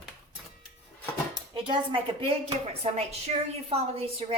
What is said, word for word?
It does make a big difference. So make sure you follow these directions.